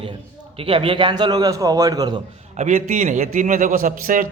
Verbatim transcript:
ठीक है, अब ये कैंसिल हो गया, उसको अवॉइड कर दो। अब ये तीन है, ये तीन में देखो सबसे